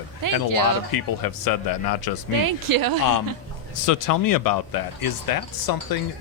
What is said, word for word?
Thank and a you. lot of people have said that, not just me. Thank you. um, so tell me about that. Is that something